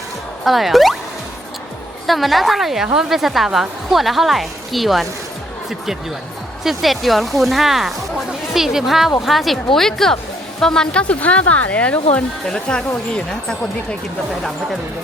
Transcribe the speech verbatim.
อะไรอ่ะแต่มันน่าจะอร่อยอ่ะเพราะมันเป็นสตาร์บัคขวดละเท่าไหร่กี่หยวนสิบเจ็ดหยวนสิบเจ็ดหยวนคูณห้าสี่สิบห้าบวกห้าสิบอุ้ยเกือบประมาณเก้าสิบห้าบาทเลยนะทุกคนแต่รสชาติก็โอเคอยู่นะถ้าคนที่เคยกินกาแฟดำก็จะรู้เลย